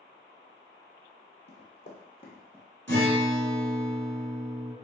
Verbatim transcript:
(no speech)